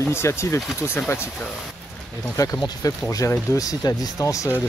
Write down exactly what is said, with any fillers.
L'initiative est plutôt sympathique. Et donc là, comment tu fais pour gérer deux sites à distance de